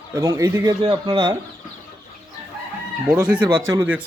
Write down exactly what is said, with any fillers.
এবং এইদিকে যে আপনারা বড় সাইজের বাচ্চাগুলো দেখছেন